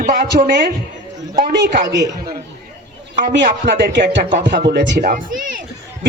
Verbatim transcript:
নির্বাচনের অনেক আগে আমি আপনাদেরকে একটা কথা বলেছিলাম।